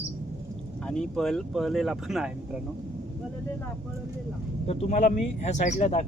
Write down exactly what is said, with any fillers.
आणि पळ पळलेला पण आहे मित्रांनो, पळलेला पळलेला. तर तुम्हाला मी ह्या साईडला दाखव